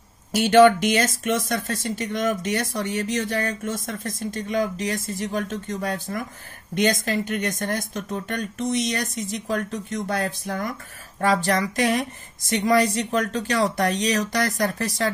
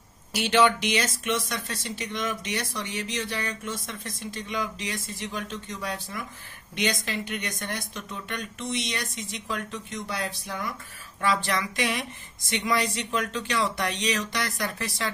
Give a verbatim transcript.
E dot D S close surface integral of D S, और ये भी हो जाएगा close surface integral of D S is equal to Q by epsilon not, DS का integration है तो total two E S is equal to Q by epsilon not. और आप जानते हैं सिग्मा इज इक्वल टू क्या होता है, ये होता है सरफेस